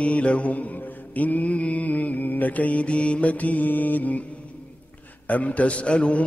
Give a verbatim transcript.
لهم إن كيدي متين أم تسألهم